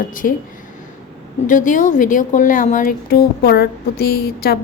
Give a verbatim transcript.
পাচ্ছি। যদিও ভিডিও করলে আমার একটু পড়ার প্রতি চাপ